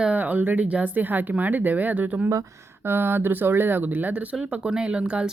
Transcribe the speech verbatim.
Already ಜಾಸ್ತಿ ಹಾಕಿ ಮಾಡಿದ್ದೇವೆ, ಆದರೆ ತುಂಬ ಅದ್ರ ಸಹ ಒಳ್ಳೆಯದಾಗೋದಿಲ್ಲ. ಆದರೆ ಸ್ವಲ್ಪ ಕೊನೆಯಲ್ಲಿ ಒಂದು ಕಾಲು